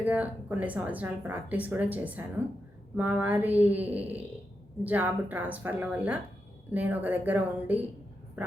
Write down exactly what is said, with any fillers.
కొన్ని సంవత్సరాలు ప్రాక్టీస్ కూడా చేశాను. మా వారి జాబ్ ట్రాన్స్ఫర్ల వల్ల నేను ఒక దగ్గర ఉండి